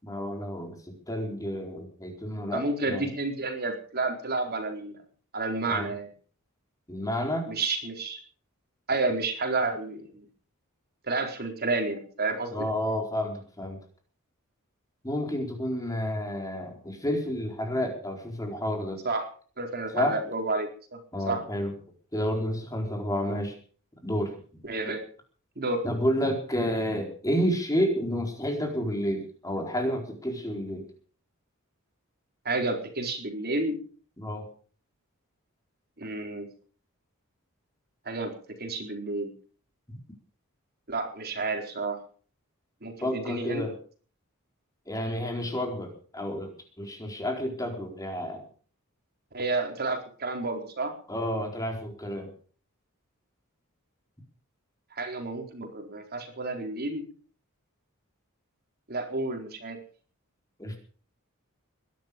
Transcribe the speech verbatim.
أو لو بس التلج هيكون لا فممكن اديك يعني. هنت، يعني هي بتلعب بتلعب على ال... على المعنى ال- يعني. المعنى. مش مش ايوه، مش حاجه تلعب في الكلام، يعني فاهم اه قصدي؟ اه فهمتك فهمتك. ممكن تكون آه، الفلفل الحراق أو الفلفل الحار ده. صح، فلفل الحراق، صح؟ برافو عليك، صح اه صح. حلو. كده برضه لسه خمسة أربعة، ماشي دوري. مية مية. طب دور. بقول لك آه، إيه الشيء اللي مستحيل تاكله بالليل أو الحاجة ما بتتاكلش بالليل؟ حاجه ما بتاكلش بالليل. اه. مم. حاجه ما بتاكلش بالليل. لا مش عارف صراحه. ممكن فكر تديني هنت. كده. يعني هي مش وجبة أو مش مش أكل بتاكله يعني. هي تلعب في الكلام برضه صح؟ اه هتلعب في الكلام. حاجه ما ممكن ما ما ينفعش اكلها بالليل. لا قول، مش عارف.